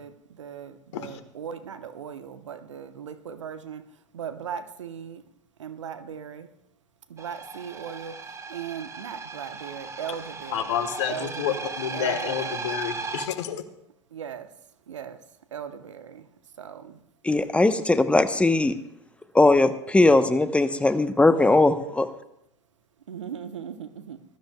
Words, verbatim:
the, the oil, not the oil, but the liquid version, but black seed and blackberry, black seed oil and not blackberry, elderberry. I'm about to say that elderberry. Yes, yes, elderberry. So yeah, I used to take the black seed oil pills, and the things had me burping all.